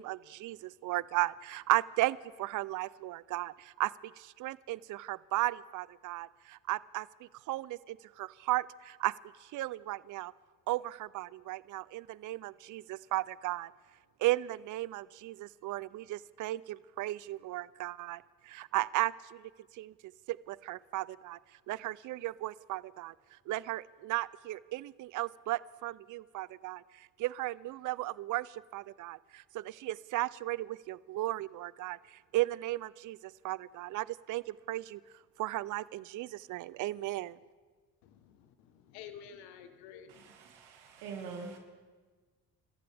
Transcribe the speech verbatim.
of Jesus, Lord God. I thank you for her life, Lord God. I speak strength into her body, Father God. I, I speak wholeness into her heart. I speak healing right now over her body right now in the name of Jesus, Father God. In the name of Jesus, Lord, and we just thank and praise you, Lord God. I ask you to continue to sit with her, Father God. Let her hear your voice, Father God. Let her not hear anything else but from you, Father God. Give her a new level of worship, Father God, so that she is saturated with your glory, Lord God, in the name of Jesus, Father God. And I just thank and praise you for her life in Jesus' name. Amen. Amen. I agree. Amen.